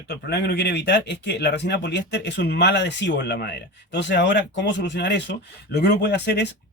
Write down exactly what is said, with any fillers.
El problema que uno quiere evitar es que la resina poliéster es un mal adhesivo en la madera. Entonces ahora, ¿cómo solucionar eso? Lo que uno puede hacer es